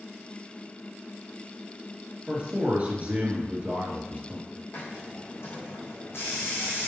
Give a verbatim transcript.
Part four is examine the dial for something.